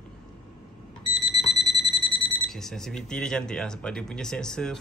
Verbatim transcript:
Okay, sensitivity dia cantik lah sebab dia punya sensor